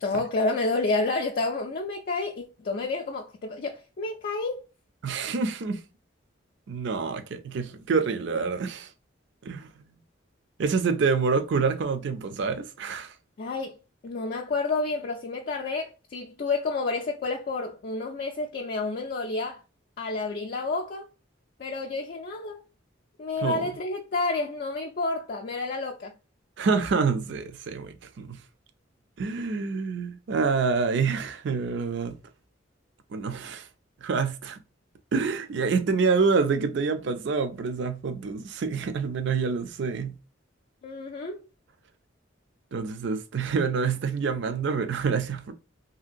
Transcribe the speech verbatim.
todo, claro, me dolía hablar, yo estaba como, no me caí, y todo me veía como, ¿qué te pasa? Yo, me caí. No, qué, qué, qué horrible, la verdad. Eso se te demoró curar cuánto tiempo, ¿sabes? Ay, no me acuerdo bien, pero sí me tardé, sí tuve como varias secuelas por unos meses que me aún me dolía al abrir la boca, pero yo dije, nada, me vale Oh. tres hectáreas, no me importa, me haré la loca. Sí, sí, güey. Ay, de verdad. Bueno, basta. Y ahí tenía dudas de que te había pasado por esas fotos. Sí, al menos ya lo sé. Ujú. Entonces, este, bueno, me están llamando, pero gracias por